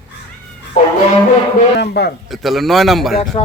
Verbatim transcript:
তাহলে নয় নাম্বার।